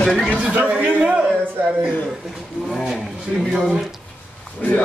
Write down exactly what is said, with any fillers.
You get your drink in there. Ass out of here. Man, she be on.